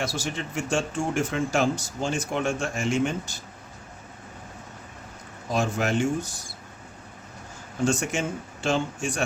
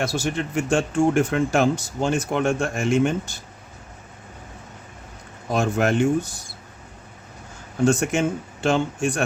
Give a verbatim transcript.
associated with the two different terms. One is called as the element or values, and the second term is